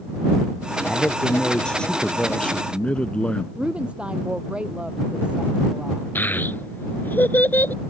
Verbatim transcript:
I'd like to know Superboss's knitted lamp. Rubenstein bore great love for this festival.